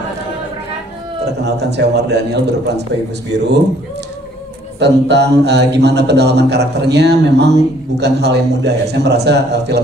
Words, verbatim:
Perkenalkan, saya Omar Daniel, berperan sebagai Gus Biru. Tentang uh, gimana pendalaman karakternya memang bukan hal yang mudah ya. Saya merasa uh, film